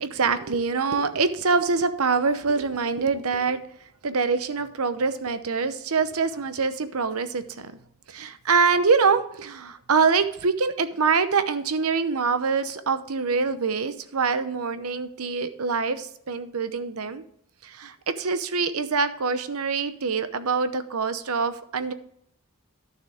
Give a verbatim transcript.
Exactly, you know, it serves as a powerful reminder that the direction of progress matters just as much as the progress itself. And you know, uh, like we can admire the engineering marvels of the railways while mourning the lives spent building them. Its history is a cautionary tale about the cost of